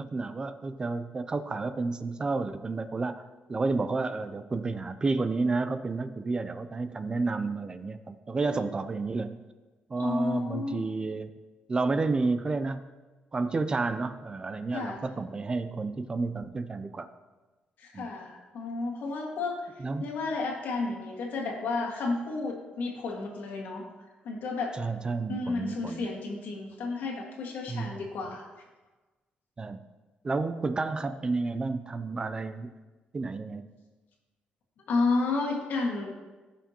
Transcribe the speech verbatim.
ลักษณะว่าเออจะจะเข้าข่ายว่าเป็นซึมเศร้าหรือเป็นไบโพล่าเราก็จะบอกว่าเออเดี๋ยวคุณไปหาพี่คนนี้นะเขาเป็นนักจิตวิทยาเดี๋ยวเขาจะให้คำแนะนำอะไรเงี้ยครับเราก็จะส่งต่อไปอย่างนี้เลยเพราะอ๋บางทีอเราไม่ได้มีเขาเรียกนะความเชี่ยวชาญเนาะเอออะไรเงี้ยเราก็ส่ค่ะงไปให้คนที่เขามีความเชี่ยวชาญดีกว่าอืค่ะมอ๋อเพราะว่าพวกแล้วเรียกว่าอะไรอาการอย่างนี้ก็จะแบบว่าคำพูดมีผลหมดเลยเนาะมันก็แบบใช่ใช่มีผลอืมมันมีผลสุ่มเสี่ยงจริงๆต้องให้แบบผู้เชี่ยวชาญดีอืม กว่า ใช่แล้วคุณตั้งครับเป็นยังไงบ้างทำอะไรที่ไหนยังไงอ๋ออย่าง